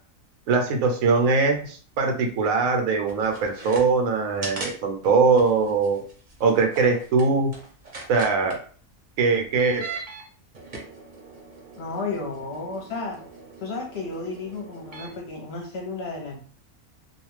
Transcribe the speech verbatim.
La situación es particular de una persona, eh, con todo, o crees que eres tú, o sea, ¿qué, qué es? No, yo, o sea, tú sabes que yo dirijo como una pequeña, una célula de la,